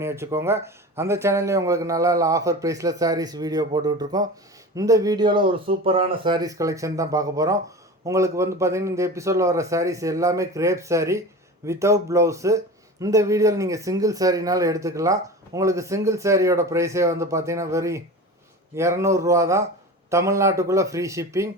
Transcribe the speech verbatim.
வச்சுக்கோங்க. அந்த சேனல்லையும் உங்களுக்கு நல்ல நல்ல ஆஃபர் ப்ரைஸில் சாரீஸ் வீடியோ போட்டுக்கிட்டுருக்கோம். இந்த வீடியோவில் ஒரு சூப்பரான சாரீஸ் கலெக்ஷன் தான் பார்க்க போகிறோம். உங்களுக்கு வந்து பார்த்திங்கன்னா இந்த எபிசோடில் வர சாரீஸ் எல்லாமே கிரேப் சாரீ வித்தவுட் ப்ளவுஸு. இந்த வீடியோவில் நீங்கள் சிங்கிள் சாரீனாலும் எடுத்துக்கலாம். உங்களுக்கு சிங்கிள் சாரியோட ப்ரைஸே வந்து பார்த்திங்கன்னா வெறும் இரநூறுவா தான். தமிழ்நாட்டுக்குள்ளே ஃப்ரீ ஷிப்பிங்.